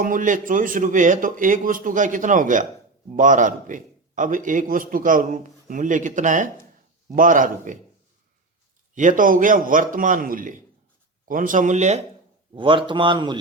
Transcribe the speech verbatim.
मूल्य चौबीस रुपये है तो एक वस्तु का कितना हो गया बारह रुपये। अब एक वस्तु का मूल्य कितना है बारह रुपये। यह तो हो गया वर्तमान मूल्य। कौन सा मूल्य है वर्तमान मूल्य।